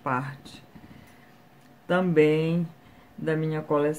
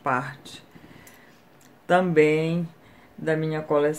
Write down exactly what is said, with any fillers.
parte também da minha coleção.